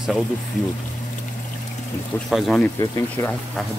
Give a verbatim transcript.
Saiu do filtro. Depois de fazer uma limpeza, tem que tirar a carga